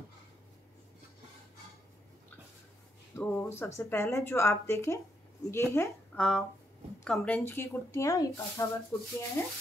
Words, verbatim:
तो सबसे पहले जो आप देखें ये है आ, कम रेंज की कुर्तियाँ, ये कांथा वर्क कुर्तियाँ हैं।